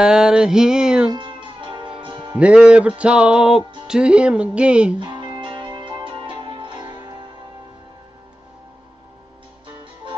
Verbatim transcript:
out of him, never talk to him again.